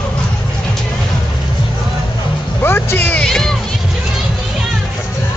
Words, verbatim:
Buci!